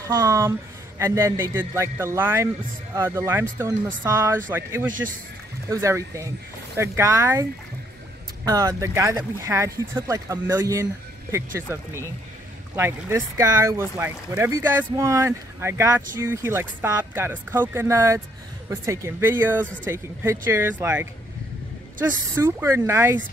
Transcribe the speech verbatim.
calm. And then they did like the lime, uh, the limestone massage. Like it was just, it was everything. The guy, uh, the guy that we had, he took like a million pictures of me. Like this guy was like, whatever you guys want, I got you. He like stopped, got us coconuts, was taking videos, was taking pictures, like just super nice